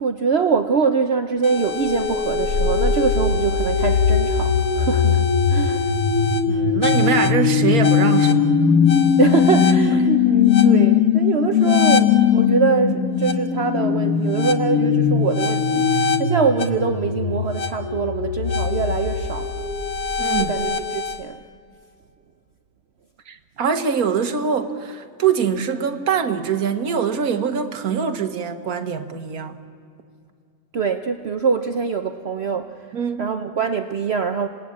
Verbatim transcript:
我觉得我跟我对象之间有意见不合的时候，那这个时候我们就可能开始争吵。嗯，那你们俩这谁也不让谁。嗯，对。但有的时候我觉得这是他的问题，有的时候他就觉得这是我的问题。那现在我们觉得我们已经磨合的差不多了，我们的争吵越来越少了，嗯，感觉比之前。而且有的时候不仅是跟伴侣之间，你有的时候也会跟朋友之间观点不一样。对，就比如说我之前有个朋友，嗯，然后我们观点不一样，然后